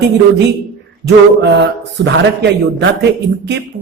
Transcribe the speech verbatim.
विरोधी जो सुधारक या योद्धा थे, इनके